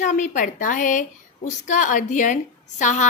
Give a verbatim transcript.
में पड़ता है उसका अध्ययन सहायक